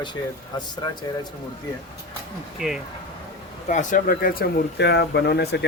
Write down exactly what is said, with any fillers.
अशी हसरा चेहऱ्याची मूर्ती आहे. ओके. तर अशा प्रकारच्या मूर्त्या बनवण्यासाठी